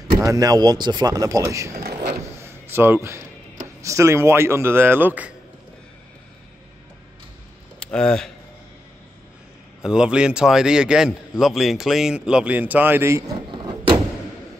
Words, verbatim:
and now wants a flatten and polish. So still in white under there, look. Uh, and lovely and tidy again. Lovely and clean, lovely and tidy.